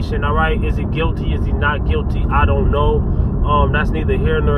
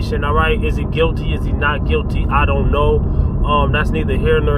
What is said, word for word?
All right, is he guilty? Is he not guilty? I don't know. Um, that's neither here nor